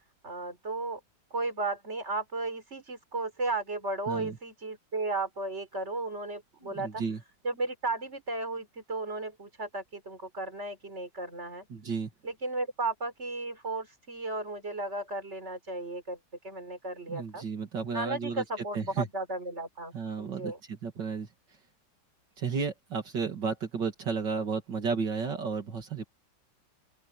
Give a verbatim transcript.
अ, तो कोई बात नहीं, आप इसी चीज़ को से आगे बढ़ो, हाँ, इसी चीज़ से आप ये करो, उन्होंने बोला था। जी, जब मेरी शादी भी तय हुई थी तो उन्होंने पूछा था कि तुमको करना है कि नहीं करना है? जी, लेकिन मेरे पापा की फ़ोर्स थी और मुझे लगा कर लेना चाहिए करके मैंने कर लिया था। जी, मतलब आपके नाना नाना जी जी का बहुत अच्छे थे। सपोर्ट बहुत ज़्यादा मिला था। हाँ, बहुत जी। अच्छे थे आपके नाना जी। चलिए, आपसे बात करके बहुत अच्छा लगा, बहुत मज़ा भी आया और बहुत सारी